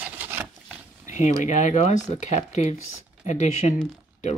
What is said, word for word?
Here we go, guys, the Captives Edition